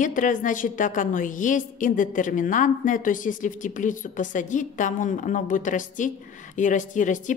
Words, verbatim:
метра, значит, так оно и есть, индетерминантное, то есть если в теплицу посадить, там он, оно будет расти и расти, и расти,